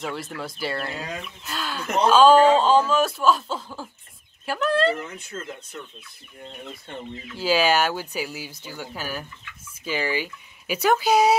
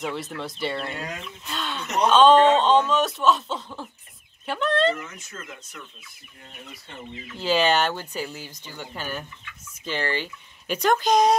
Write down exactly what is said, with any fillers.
Always the most daring. Oh, almost waffles. Come on. They're unsure of that surface. Yeah, it looks kind of weird. Yeah, I would say leaves do look kind of scary. It's okay.